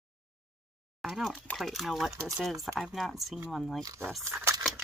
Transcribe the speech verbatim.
I don't quite know what this is. I've not seen one like this.